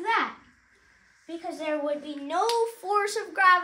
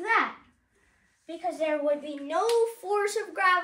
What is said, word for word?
that? Because there would be no force of gravity